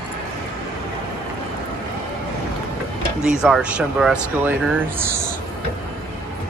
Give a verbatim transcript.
These are Schindler escalators.